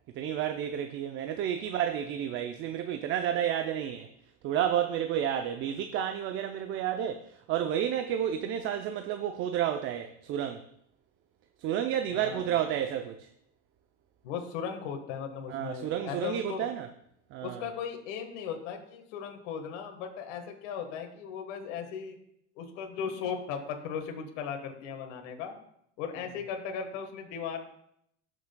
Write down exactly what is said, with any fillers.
इतनी बार देख रखी है मैंने, तो एक ही बार देखी थी भाई, इसलिए मेरे को इतना ज़्यादा याद नहीं है, थोड़ा बहुत मेरे को याद है, बेसिक कहानी वगैरह मेरे को याद है। और वही ना कि वो इतने साल से मतलब वो खोद रहा होता है सुरंग सुरंग या दीवार खोद रहा होता है ऐसा कुछ, वो सुरंग खोदता है मतलब हाँ, सुरंग सुरंग ही होता है ना हाँ। उसका कोई एम नहीं होता कि सुरंग खोदना, बट ऐसा क्या होता है कि वो बस ऐसे ही उसका जो शौक था पत्थरों से कुछ कलाकृतियां बनाने का, और ऐसे ही करता करता उसने दीवार